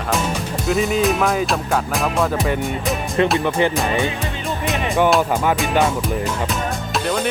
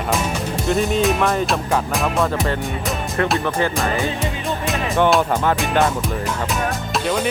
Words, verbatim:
ครับคือที่นี่ไม่จำกัดนะครับว่าจะเป็นเครื่องบินประเภทไหนก็สามารถบินได้หมดเลยครับเดี๋ยววันนี้